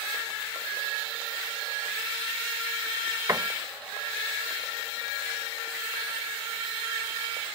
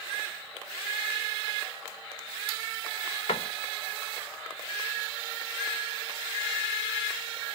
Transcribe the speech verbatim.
(no speech)